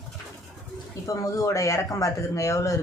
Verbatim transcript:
இப்போ முதுகோட இறக்கம் பார்த்துக்குங்க எவ்வளோ இருக்கு.